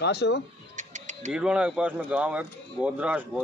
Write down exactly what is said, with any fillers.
कहाँ से हो? डीडवाना के पास में गांव है, गोदराज।